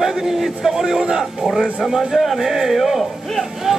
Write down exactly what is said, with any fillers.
役に捕まるような俺様じゃねえよ。